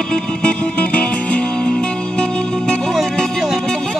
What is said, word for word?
Вроде сделай, потом